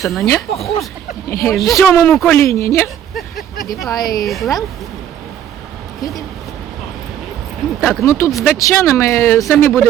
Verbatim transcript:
Не похоже. В сьомому коліні, ні? Так, ну тут з датчанами самі будемо